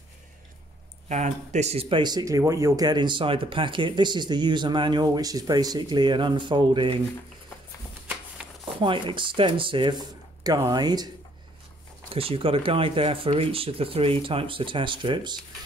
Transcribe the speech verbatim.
And this is basically what you'll get inside the packet. This is the user manual, which is basically an unfolding, quite extensive guide, because you've got a guide there for each of the three types of test strips.